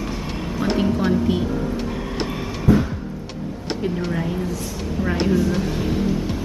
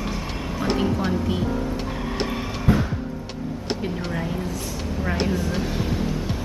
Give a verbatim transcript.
konting-konti with rice rice